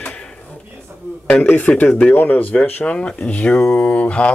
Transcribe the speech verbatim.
And if it is the owner's version, you have